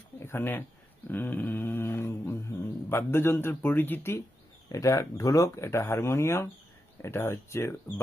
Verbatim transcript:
এখানে বাদ্যযন্ত্রের পরিচিতি, এটা ঢোলক, এটা হারমোনিয়াম, এটা হচ্ছে